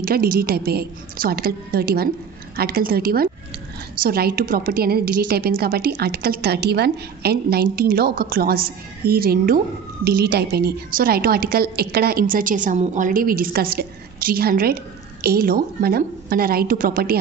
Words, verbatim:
గా డిలీట్ అయిపోయాయి. So article thirty one article thirty one so right to property అనేది delete అయిపోయింది కాబట్టి ఆర్టికల్ థర్టీ వన్ అండ్ నైన్టీన్లో ఒక క్లాజ్ ఈ రెండు డిలీట్ అయిపోయినాయి. సో రైట్ టు ఆర్టికల్ ఎక్కడ ఇన్సర్ట్ చేసాము already we discussed three hundred ఏలో మనం మన రైట్ టు ప్రాపర్టీ